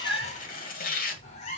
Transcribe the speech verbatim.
(no speech)